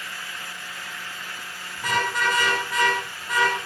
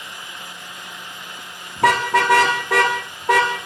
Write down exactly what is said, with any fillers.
(no speech)